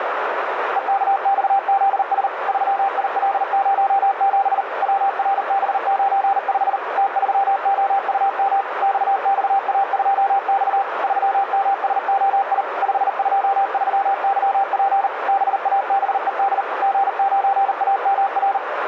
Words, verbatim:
(no speech)